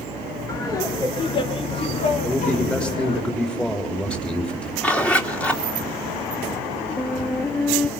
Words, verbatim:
It would be the best thing that could befall a lusty infant.